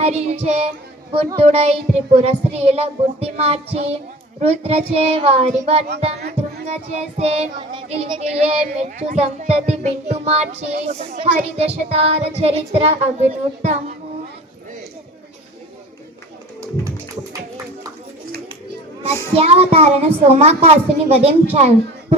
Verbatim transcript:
హరించే బుద్ధుడై త్రిపుర స్త్రీల బుద్ధి మార్చి రుద్రచే వారి వర్తను దృంగ చేసే ఇల్లియే మెచ్చు సంతతి బింటు మార్చి హరిదశతార చరిత్ర అభినూతం మత్స్యావతారణ సోమాకాసుని వధించాడు.